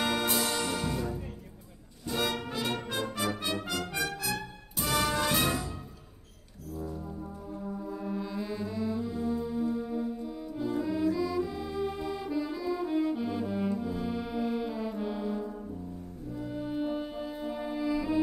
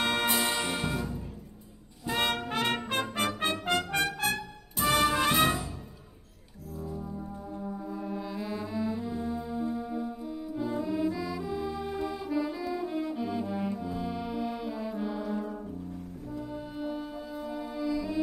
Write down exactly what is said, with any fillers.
(no speech)